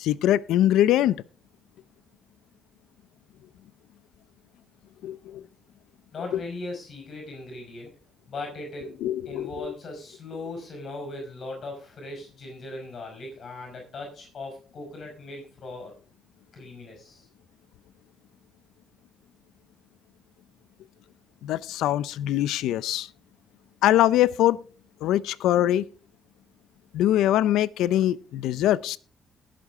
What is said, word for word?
secret ingredient. Not really a secret ingredient, but it in- involves a slow simmer with lot of fresh ginger and garlic and a touch of coconut milk for creaminess. That sounds delicious. I love a food rich curry. Do you ever make any desserts?